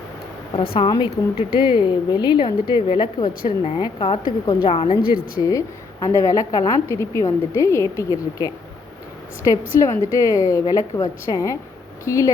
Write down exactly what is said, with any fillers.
அப்புறம் சாமி கும்பிட்டுட்டு வெளியில் வந்துட்டு விளக்கு வச்சுருந்தேன், காற்றுக்கு கொஞ்சம் அணைஞ்சிருச்சு. அந்த விளக்கெல்லாம் திருப்பி வந்துட்டு ஏற்றிக்கிட்டு இருக்கேன். ஸ்டெப்ஸில் வந்துட்டு விளக்கு வச்சேன். கீழே